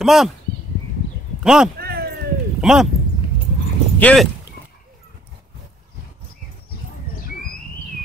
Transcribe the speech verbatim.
Come on. Come on. Come on. Give it.